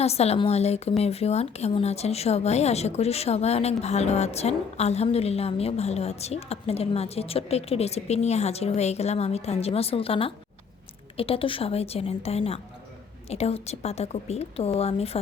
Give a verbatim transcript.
আসসালামু আলাইকুম এভরিওয়ান, কেমন আছেন সবাই? আশা করি সবাই অনেক ভালো আছেন। আলহামদুলিল্লাহ আমিও ভালো আছি। আপনাদের মাঝে ছোট্ট একটি রেসিপি নিয়ে হাজির হয়ে গেলাম আমি, তানজিমা সুলতানা। এটা তো সবাই জানেন তাই না? এটা হচ্ছে পাতাকপি। তো আমি